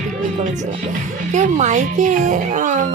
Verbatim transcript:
বিক্রি করেছে। কেউ মাইকে